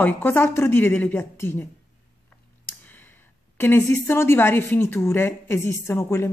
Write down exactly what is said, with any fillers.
Poi, cos'altro dire delle piattine? Che ne esistono di varie finiture, esistono quelle